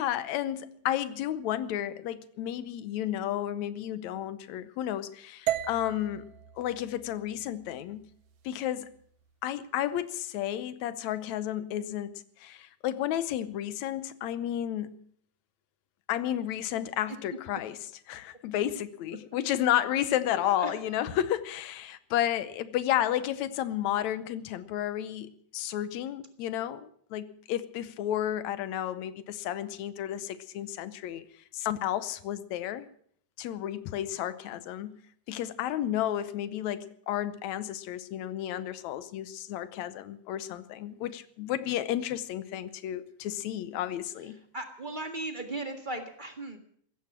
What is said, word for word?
Yeah, and I do wonder, like maybe you know, or maybe you don't, or who knows, um, like if it's a recent thing, because I I would say that sarcasm isn't like when I say recent, I mean I mean recent after Christ, basically, which is not recent at all, you know. but but yeah, like if it's a modern contemporary surging, you know, like if before, I don't know, maybe the seventeenth or the sixteenth century, someone else was there to replace sarcasm, because I don't know if maybe like our ancestors, you know, Neanderthals used sarcasm or something, which would be an interesting thing to to see, obviously. I, well, I mean, again, it's like